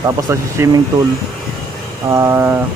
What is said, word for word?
Tapos sa swimming tool, uh,